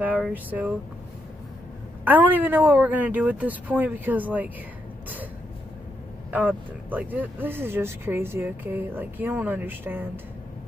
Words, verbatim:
hours, so I don't even know what we're gonna do at this point because like uh, like this, this is just crazy. Okay, like you don't understand.